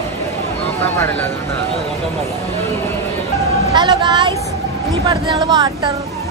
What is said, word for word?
hello guys, ഇനി പഠിച്ച ഞങ്ങൾ വാട്ടർ